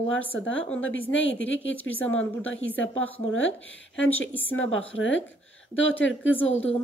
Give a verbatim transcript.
olarsa da, onda biz nə edirik? Heç bir zaman burada hizə baxmırıq. Həmişə ismə baxırıq. Daughter qız olduğundan